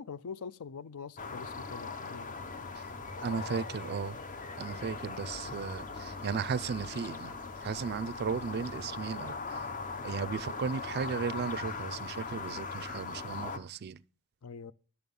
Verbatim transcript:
كان في مسلسل برضه مصري كان اسمه كده. انا فاكر اه انا فاكر بس آه، يعني انا حاسس ان في حاسس ان عندي ترابط ما بين الاسمين، او يعني بيفكرني بحاجه غير اللي انا بشوفها، بس مش فاكر بالظبط، مش حاجة مش مجمع تفاصيل. ايوه.